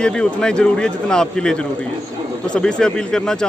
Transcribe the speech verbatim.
ये भी उतना ही ज़रूरी है जितना आपके लिए ज़रूरी है। तो सभी से अपील करना चाहूँ